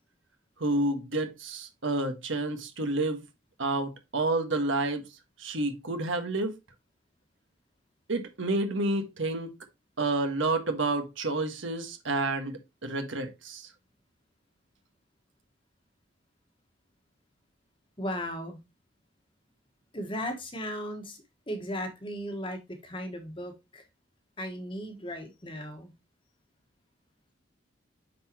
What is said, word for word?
who gets a chance to live out all the lives she could have lived. It made me think a lot about choices and regrets. Wow, that sounds exactly like the kind of book I need right now.